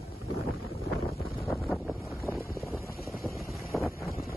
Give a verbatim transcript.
(no speech)